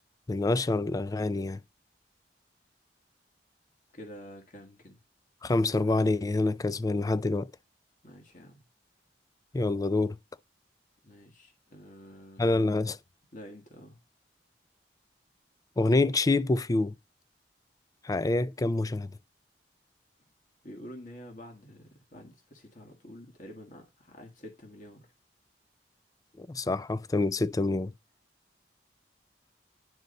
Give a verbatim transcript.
من أشهر الأغاني يعني. كده كام كده؟ خمسة أربعة ليا، أنا كسبان لحد دلوقتي. ماشي يا عم. يلا دور. ماشي أنا أه... اللي هسأل. لا انت اه. أغنية شيب اوف يو حقيقة كام مشاهدة؟ بيقولوا ان هي بعد بعد ديسباسيتو على طول تقريبا حققت ستة مليار. صح، أكتر من ستة مليون.